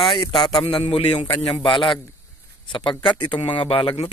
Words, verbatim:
ay tatamnan muli yung kanyang balag, sapagkat itong mga balag na